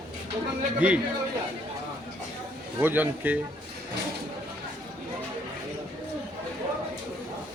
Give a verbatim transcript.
घी भोजन के